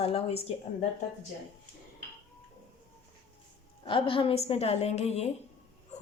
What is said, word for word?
मसाला हो इसके अंदर तक जाए। अब हम इसमें डालेंगे ये